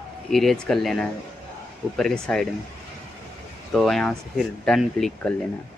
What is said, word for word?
Erase कर लेना है ऊपर के साइड में। तो यहाँ से फिर डन क्लिक कर लेना है।